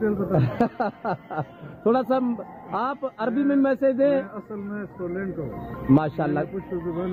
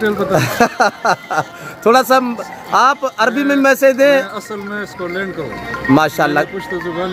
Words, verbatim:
थोड़ा सा आप अरबी में मैसेज दें। असल में इसको लैंड कहो माशाल्लाह।